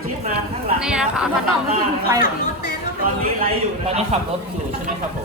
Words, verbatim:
นี่นะคะขนมไปตอนนี้ไลฟ์อยู่ตอนนี้ขับรถอยู่ใช่ไหมครับผม